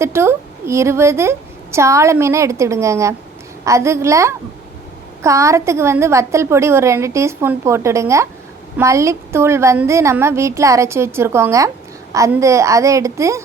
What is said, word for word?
பத்து டு இருபது சால மீனை எடுத்துடுங்க. அதுக்குள்ள காரத்துக்கு வந்து வத்தல் பொடி ஒரு ரெண்டு டீஸ்பூன் போட்டுடுங்க. மல்லித்தூள் வந்து நம்ம வீட்டில் அரைச்சி வச்சுருக்கோங்க, அந்த அதை எடுத்து